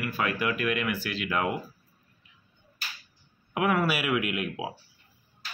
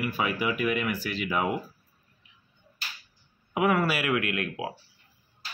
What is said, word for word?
Five thirty വരെ message ഇടാവൂ. അപ്പോൾ നമുക്ക് നേരെ വീഡിയോയിലേക്ക് പോകാം.